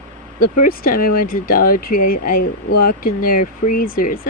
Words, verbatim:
The first time I went to Dollar Tree, I, I walked in their freezers.